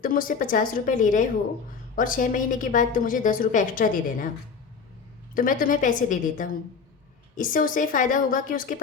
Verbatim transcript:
तुम मुझसे पचास रुपये ले रहे हो और छः महीने के बाद तुम मुझे दस रुपये एक्स्ट्रा दे देना, तो मैं तुम्हें पैसे दे देता हूँ। इससे उसे फ़ायदा होगा कि उसके